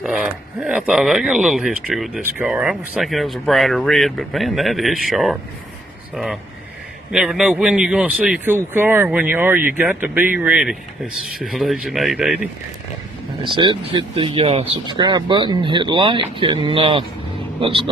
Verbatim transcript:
Uh, yeah, I thought I got a little history with this car. I was thinking it was a brighter red, but man, that is sharp. So, you never know when you're going to see a cool car, and when you are, you got to be ready. This is Field Agent eight eighty. Like I said, hit the uh, subscribe button, hit like, and uh, let's know.